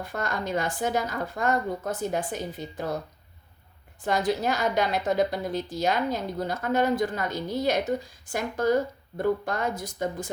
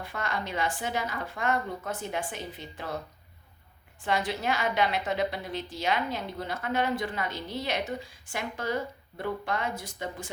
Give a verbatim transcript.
alfa amilase dan alfa glukosidase in vitro. Selanjutnya ada metode penelitian yang digunakan dalam jurnal ini, yaitu sampel berupa jus tebu